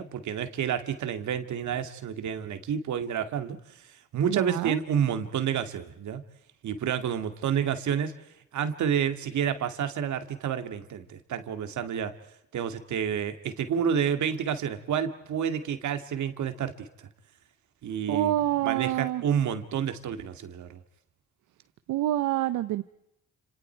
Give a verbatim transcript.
porque no es que el artista la invente ni nada de eso, sino que tienen un equipo ahí trabajando. Muchas veces Ya. tienen un montón de canciones, ¿ya? Y prueban con un montón de canciones antes de siquiera pasársela al artista para que la intente. Están como pensando ya, tenemos este, este cúmulo de veinte canciones, ¿cuál puede que calce bien con este artista? Y manejan Oh, un montón de stock de canciones, la verdad. wow, no tenía